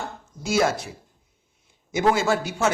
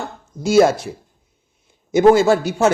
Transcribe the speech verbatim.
D আছে এবং এবার ডিফারেন্স